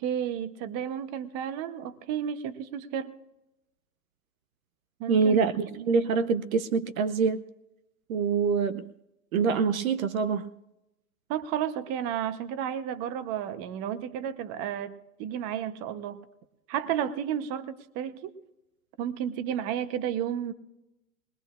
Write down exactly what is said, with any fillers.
أوكي، تصدقي ممكن فعلًا، أوكي ماشي ما فيش مشكلة. يعني ممكن. لأ، بيخلّي حركة جسمِك أزيد و لأ، نشيطة طبعًا. طب خلاص أوكي، أنا عشان كده عايزة أجرّب آآ، يعني لو أنتِ كده تبقى تيجي معايا إن شاء الله، حتى لو تيجي مش شرط تشتركي، ممكن تيجي معايا كده يوم